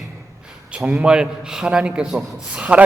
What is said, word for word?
정말 하나님께서 살아